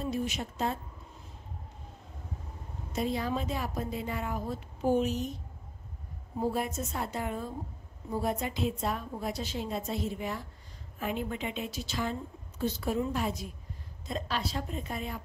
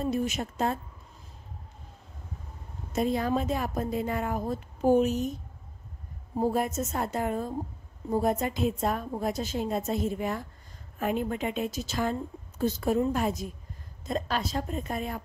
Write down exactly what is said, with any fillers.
देऊ शकतात. तर यामध्ये आपण देणार आहोत पोळी, मुगाचं साताळं, मुगाचा ठेचा, मुगाच्या शेंगाचा हिरव्या आणि बटाट्याची छान कुस्करून भाजी. तर अशा प्रकारे